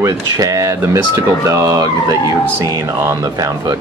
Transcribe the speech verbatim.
With Chad, the mystical dog that you've seen on the Found Foot